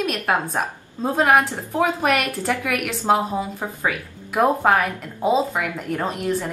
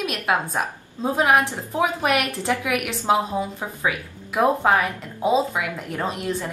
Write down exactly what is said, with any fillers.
give me a thumbs up. Moving on to the fourth way to decorate your small home for free. Go find an old frame that you don't use anymore.